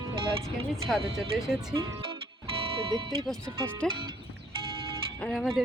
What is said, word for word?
আজকে আমি ছাদে চলে এসেছি, তো দেখতেই পাচ্ছ ফার্স্টে। আর আমাদের